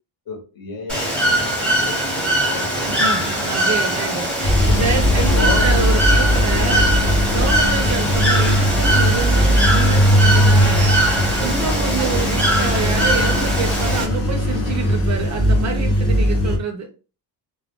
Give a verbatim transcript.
तो ये हाँ, ये है। दैट एटलीस्ट अ, ये होता है नॉर्मल कंफर्टेशन ना लोगों में மைண்ட்ல தோன்றதெல்லாம் வேற. இன்னொன்னு வந்து ஒரு வீட்ல யாரோ இறந்து போயிருப்பாங்க. அங்க போய் சிரிச்சுக்கிட்டு இருப்பாரு. அந்த மாரி இருக்குது நீங்க சொல்றது.